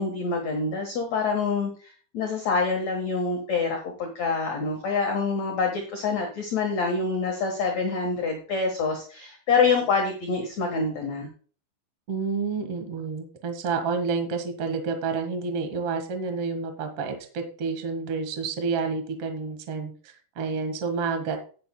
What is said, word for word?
hindi maganda. So, parang nasasayang lang yung pera ko pagka ano kaya ang mga budget ko sana at least man lang yung nasa seven hundred pesos pero yung quality niya is maganda na. Hmm, mm. Ah, sa online kasi talaga parang hindi naiiwasan ano, yung mapapa-expectation versus reality ka minsan, ayan. So, maagat